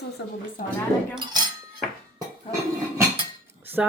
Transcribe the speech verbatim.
Sosa po besar. Sağ